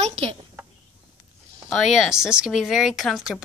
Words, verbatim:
like it. Oh yes, this can be very comfortable.